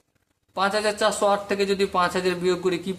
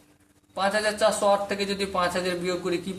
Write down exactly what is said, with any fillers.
পাঁচ হাজার চারশো আট থেকে যদি পাঁচ হাজার বিয়োগ করি কি